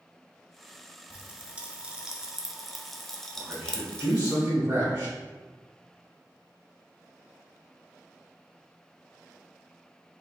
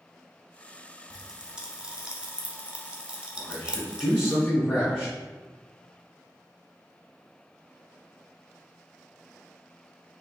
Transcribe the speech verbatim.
I should do something rash.